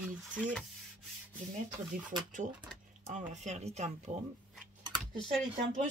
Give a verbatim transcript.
de mettre des photos. On va faire les tampons. Que ça, les tampons